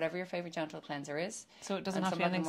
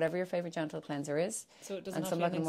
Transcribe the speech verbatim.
whatever your favorite gentle cleanser is. So it doesn't have to be anything